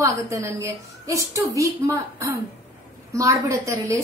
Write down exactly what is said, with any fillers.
ಆಗುತ್ತೆ, ನನ್ಗೆ ಎಷ್ಟು ವೀಕ್ ಮಾಡ್ಬಿಡುತ್ತೆ ರಿಲೇಶನ್.